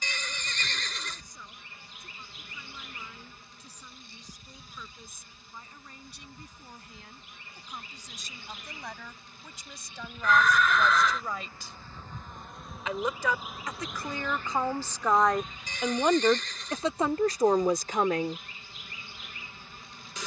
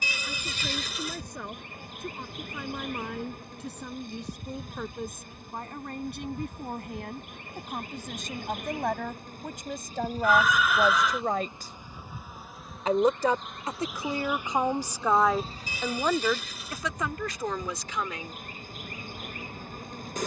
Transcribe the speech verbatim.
I took days to myself to occupy my mind to some useful purpose by arranging beforehand the composition of the letter which Miss Dunross was to write. I looked up at the clear, calm sky and wondered if a thunderstorm was coming.